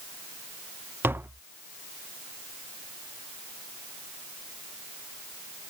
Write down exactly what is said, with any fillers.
(no speech)